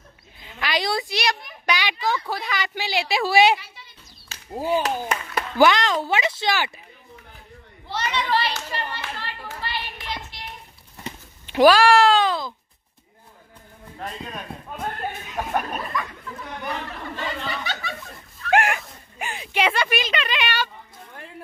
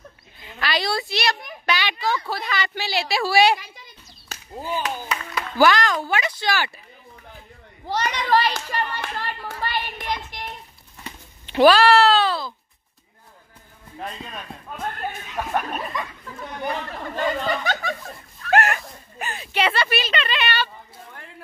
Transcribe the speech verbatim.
आयुष जी अब बैट को खुद हाथ में लेते हुए, wow what a shot, what a Rohit Sharma shot Mumbai Indians के, वाओ कैसा फील कर रहे हैं आप?